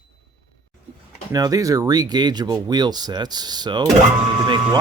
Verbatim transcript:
Now these are re-gaugeable wheel sets, so we need to make